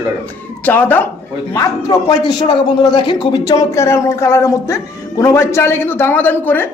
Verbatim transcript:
চা দাম মাত্র পঁয়ত্রিশশো টাকা। বন্ধুরা দেখেন খুবই চমৎকার এমন কালারের মধ্যে, কোনো ভাই চাইলে কিন্তু দামাদামি করে